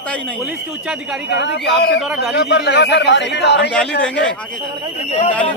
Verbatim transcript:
ही नहीं। पुलिस के उच्च अधिकारी कह रहे थे कि आपके द्वारा गाली दी गई, ऐसा क्या सही था? हम गाली देंगे, गाली